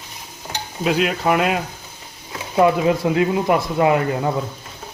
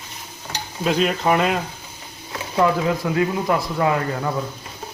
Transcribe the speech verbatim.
ਵੀ ਅਸੀਂ ਇਹ ਖਾਣੇ ਆ। ਤਾਂ ਅੱਜ ਫਿਰ ਸੰਦੀਪ ਨੂੰ ਤਰਸ ਆ ਗਿਆ ਨਾ, ਫਿਰ